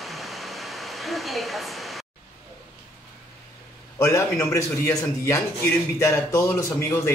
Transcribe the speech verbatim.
No tiene caso. Hola, mi nombre es Urias Santillán y quiero invitar a todos los amigos de